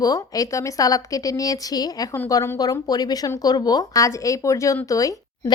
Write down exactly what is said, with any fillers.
এই তো আমি সালাদ কেটে নিয়েছি, এখন গরম গরম পরিবেশন করব। আজ এই পর্যন্তই।